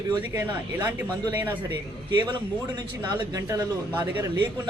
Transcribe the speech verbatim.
రోజుకైనా ఎలాంటి మందులైనా సరే కేవలం మూడు నుంచి నాలుగు గంటలలో మా దగ్గర లేకుండా